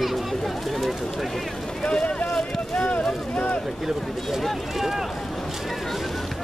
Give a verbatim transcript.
Tranquilo porque te queda bien.